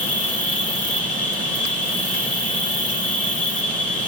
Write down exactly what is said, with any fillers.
(no speech)